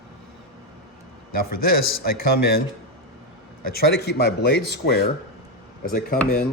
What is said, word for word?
Now for this, I come in, I try to keep my blade square as I come in